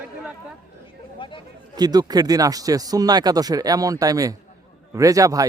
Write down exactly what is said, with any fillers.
কি দুঃখের দিন আসছে, সুন্নাহ একাদশের এমন টাইমে রেজা ভাই